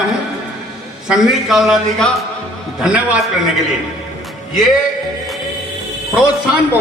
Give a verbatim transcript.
संगीत कालरात्रि का धन्यवाद करने के लिए ये प्रोत्साहन